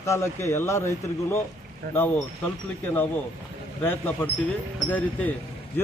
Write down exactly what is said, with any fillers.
ಕಾಲಕ್ಕೆ ಎಲ್ಲ ರೈತರಿಗೂ ನಾವು ತಲುಪಲಿಕ್ಕೆ ನಾವು ಪ್ರಯತ್ನ ಪಡ್ತೀವಿ. ಅದೇ ರೀತಿ